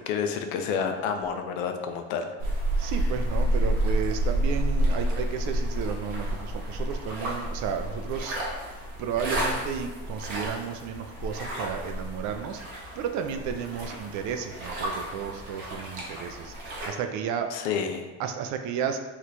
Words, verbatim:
quiere decir que sea amor, ¿verdad? Como tal. Sí, pues no, pero pues también hay, hay que ser sinceros, ¿no? Nosotros también, o sea, nosotros probablemente consideramos menos cosas para enamorarnos, pero también tenemos intereses, ¿no? Porque todos, todos tienen intereses. Hasta que ya, sí. hasta, hasta que ya